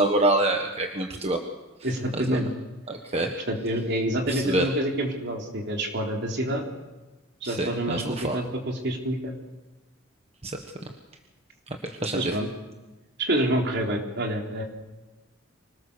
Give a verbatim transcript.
Moral é aqui em Portugal. Exatamente. Ok. Portanto, é exatamente a mesma coisa que em Portugal. Se estiveres fora da cidade, já te torna mais complicado para conseguires comunicar. Exatamente. Ok, faz sentido. As coisas vão correr bem. Olha, é...